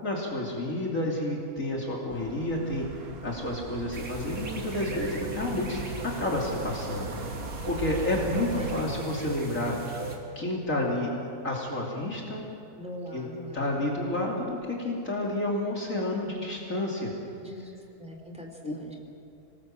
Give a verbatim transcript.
nas suas vidas e tem a sua correria, tem as suas coisas a se fazer, e muitas das vezes realmente acaba se passando. Porque é muito fácil você lembrar quem está ali à sua vista, quem está ali do lado, do que quem está ali a um oceano de distância. Quem está distante.